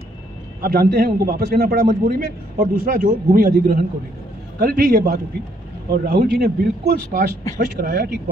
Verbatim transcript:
आप जानते हैं उनको वापस लेना पड़ा मजबूरी में, और दूसरा जो भूमि अधिग्रहण को लेकर कल भी ये बात उठी और राहुल जी ने बिल्कुल स्पष्ट कराया कि